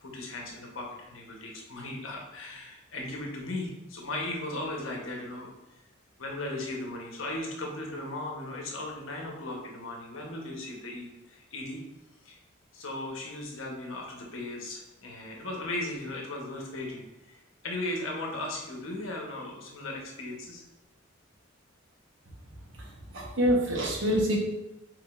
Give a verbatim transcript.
put his hands in the pocket and he will take money uh, and give it to me. So my Eid was always like that, you know. When will I receive the money? So I used to complain to my mom, you know, it's already nine o'clock in the morning. When will we receive the Eid? So she used to tell me, you know, after the prayers, and it was amazing, you know, it was worth waiting. Anyways, I want to ask you, do you have, you know, similar experiences? Yeah, festivals